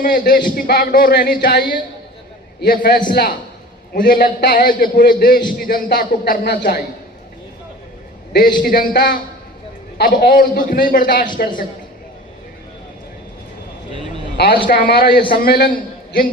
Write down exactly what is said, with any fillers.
में देश की बागडोर रहनी चाहिए, ये फैसला मुझे लगता है कि पूरे देश की जनता को करना चाहिए। देश की जनता अब और दुख नहीं बर्दाश्त कर सकती। आज का हमारा ये सम्मेलन